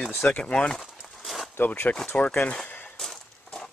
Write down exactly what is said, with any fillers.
Do the second one, double check the torquing.